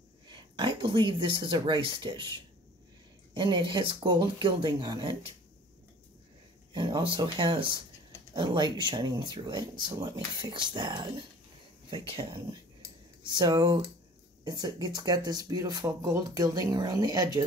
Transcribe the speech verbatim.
I believe this is a rice dish, and it has gold gilding on it, and it also has a light shining through it. So let me fix that if I can. So it's, a, it's got this beautiful gold gilding around the edges.